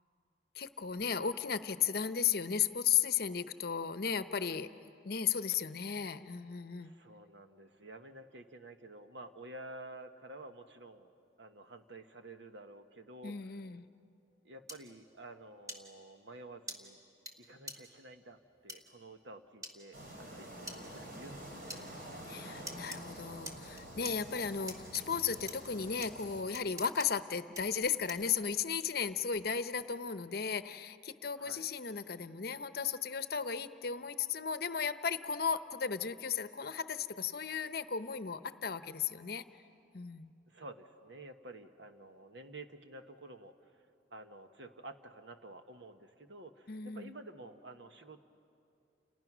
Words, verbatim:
結構ね、大きな決断ですよね。スポーツ推薦で行くとね、やっぱり、ね、そうですよね。うんうんうん。そうなんです。辞めなきゃいけないけど、まあ、親からはもちろん、あの、反対されるだろうけうんど、うん。やっぱり、あの、迷わずに行かなきゃいけないんだって、この歌を聴いて、やっぱりなり言うんですね。なるほど。ね、やっぱりあの、スポーツって特にね、こう、やはり若さって大事ですからね、そのいちねんいちねんすごい大事だと思うので、きっとご自はい。身の中でもね、本当は卒業した方がいいって思いつつも、でもやっぱりこの、例えばじゅうきゅうさいこのはたちとかそういうね、こう思いもあったわけですよね。うん。そうですね。やっぱり、あの、年齢的なところも、あの、強くあったかなとは思うんですけど、うやっぱ今ん。でも、あの、仕事